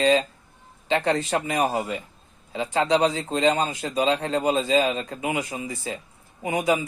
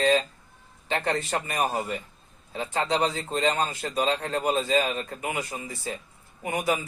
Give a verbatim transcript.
টাকার হিসাব নেওয়া হবে। এরা চাঁদাবাজি করে মানুষের ধরা খাইলে বলে যে ডোনেশন দিছে, অনুদান